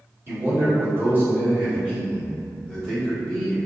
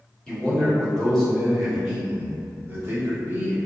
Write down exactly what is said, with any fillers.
He wondered what those men had imagined that they could be